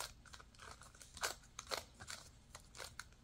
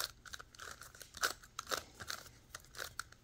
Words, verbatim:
(no speech)